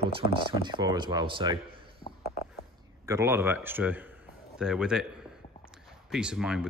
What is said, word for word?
for twenty twenty-four as well. So got a lot of extra there with it. Peace of mind with